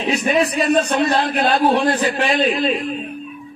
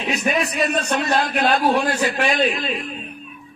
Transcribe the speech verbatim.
इस देश के अंदर संविधान के लागू होने से पहले